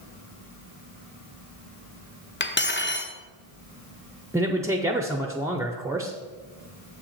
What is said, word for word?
Then it would take ever so much longer, of course.